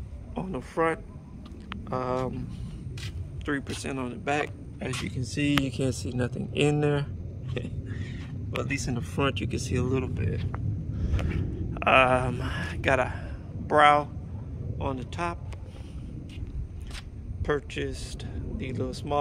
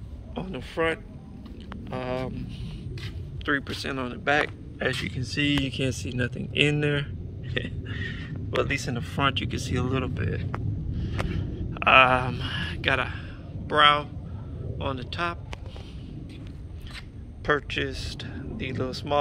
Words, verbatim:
on the front, um, three percent on the back. As you can see, you can't see nothing in there. But at least in the front, you can see a little bit. Um, got a brow on the top. Purchased the little small